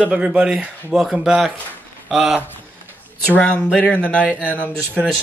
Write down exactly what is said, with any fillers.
What's up, everybody? Welcome back. Uh, it's around later in the night, and I'm just finishing